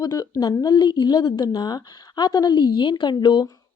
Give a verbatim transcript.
ಅದು ನನ್ನಲ್ಲಿ ಇಲ್ಲದದ್ದನ್ನು ಆತನಲ್ಲಿ ಏನು ಕಂಡ್ಳು?